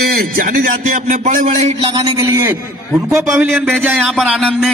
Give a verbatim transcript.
जानी जाती है अपने बड़े बड़े हिट लगाने के लिए, उनको पवेलियन भेजा यहाँ पर आनंद ने।